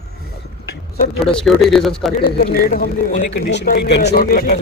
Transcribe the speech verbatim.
ਥੋੜਾ security reasons ਕਰਕੇ ਉਹਦੀ ਕੰਡੀਸ਼ਨ ਵੀ ਗਨ ਸ਼ਾਟ ਲੱਗਾ